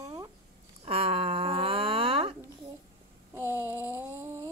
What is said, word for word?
A